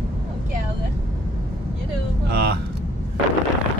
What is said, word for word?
Chào kìa. Dễ thương không? À.